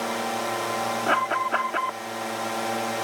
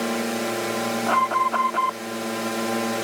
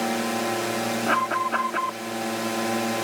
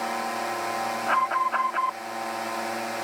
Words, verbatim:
(no speech)